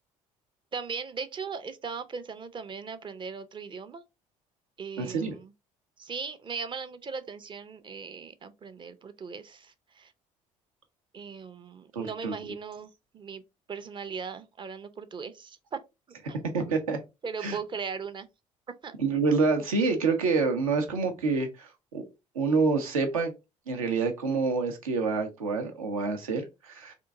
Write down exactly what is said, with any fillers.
También, de hecho, estaba pensando también en aprender otro idioma. ¿En serio? Em, sí, me llama mucho la atención eh, aprender portugués. Em, no me Portugués. imagino mi personalidad hablando portugués, pero puedo crear una. ¿Verdad? Sí, creo que no es como que u- uno sepa en realidad cómo es que va a actuar o va a hacer,